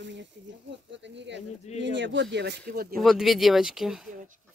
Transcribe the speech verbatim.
У меня сидит. Вот, вот они рядом. Не, не, вот девочки, вот девочки. Вот две девочки. Вот девочки.